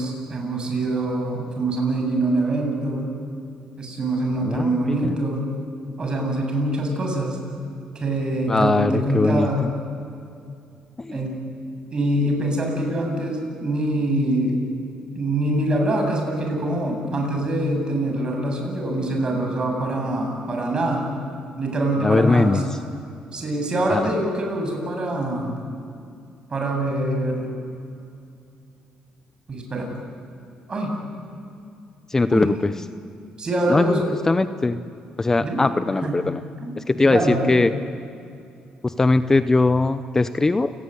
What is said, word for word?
hemos ido, fuimos a Medellín a un evento, estuvimos en un hotel Ah, muy mira. bonito, o sea, hemos hecho muchas cosas que creo que te he Claro, qué bonito. contado. Eh, y, y pensar que yo antes ni, ni, ni le hablaba casi porque yo como antes de tener la relación yo mi celular lo usaba para, para nada, literalmente A para ver nada. memes. Sí, sí, ahora te Ah, digo que lo uso para, para ver... Uy, espérate. Ay, sí, no te uy. preocupes. Sí, ahora No, lo ju- uso. justamente. O sea, ah, Dime. perdóname, perdóname. Es que te iba a Dale, decir dale. que justamente yo te escribo